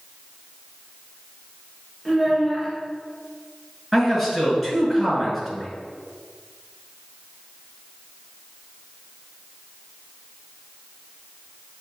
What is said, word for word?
I have still two comments to make.